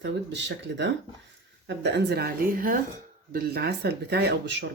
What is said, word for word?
استوت بالشكل ده. هبدأ انزل عليها بالعسل بتاعي او بالشوربة